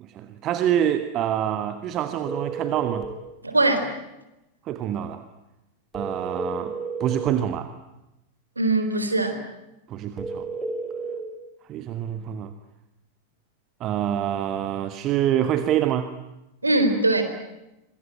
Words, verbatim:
我想想，它是呃日常生活中会看到的吗？会，会碰到的。呃，不是昆虫吧？嗯，不是。不是昆虫，日常中会碰到。呃，是会飞的吗？嗯，对。